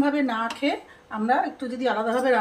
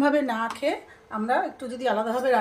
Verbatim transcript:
ভাবে না খেয়ে আমরা একটু যদি আলাদাভাবে